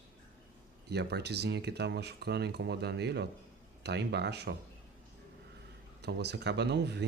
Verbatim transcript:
E a partezinha que tá machucando, incomodando ele, ó, tá embaixo, ó. Então você acaba não vendo